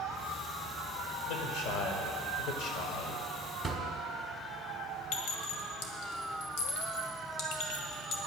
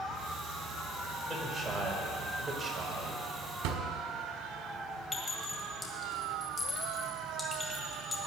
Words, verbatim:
Good child. Good child.